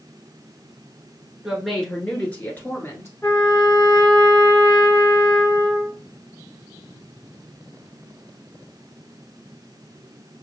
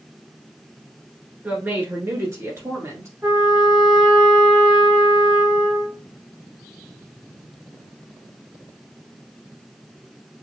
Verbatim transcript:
to have made her nudity a torment.